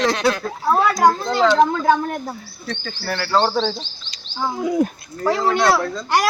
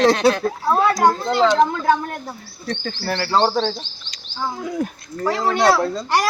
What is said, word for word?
నేను ఎట్లా కొడతారు అయితే